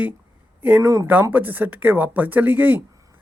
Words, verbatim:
ਇਹਨੂੰ ਡੰਪ 'ਚ ਸਿੱਟ ਕੇ ਵਾਪਸ ਚਲੀ ਗਈ।